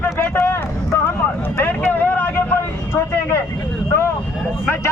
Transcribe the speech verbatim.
पे बैठे तो हम बैठ के और आगे कोई सोचेंगे। तो मैं